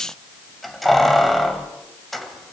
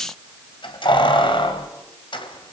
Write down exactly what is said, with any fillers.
(no speech)